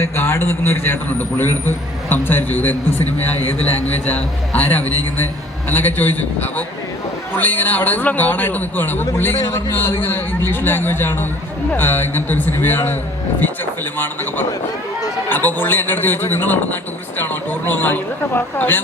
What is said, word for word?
Guard നിൽക്കുന്ന ഒരു ചേട്ടനുണ്ട്, പുള്ളിയുടെ അടുത്ത് സംസാരിച്ചു ഇത് എന്ത് സിനിമയാ, ഏത് ലാംഗ്വേജാ, ആരാ അഭിനയിക്കുന്നത് എന്നൊക്കെ ചോദിച്ചു. അപ്പോൾ പുള്ളി ഇങ്ങനെ അവിടെ ഗാർഡായിട്ട് നിൽക്കുവാണ്. അപ്പോൾ പുള്ളി ഇങ്ങനെ പറഞ്ഞു അതിങ്ങനെ ഇംഗ്ലീഷ് ലാംഗ്വേജ് ആണ്, ഇങ്ങനത്തെ ഒരു സിനിമയാണ്, ഫീച്ചർ ഫിലിമാണെന്നൊക്കെ പറഞ്ഞു. അപ്പോൾ പുള്ളി എൻ്റെ അടുത്ത് ചോദിച്ചു നിങ്ങൾ അവിടെ നിന്ന് ടൂറിസ്റ്റ് ആണോ, ടൂറിന് വന്നാണോ? അപ്പോൾ ഞാൻ